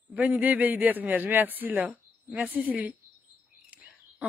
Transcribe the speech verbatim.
Bonne idée, belle idée à ton village. Merci là. Merci Sylvie.